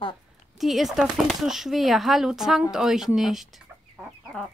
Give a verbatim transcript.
Die ist doch viel zu schwer. Hallo, zankt euch nicht.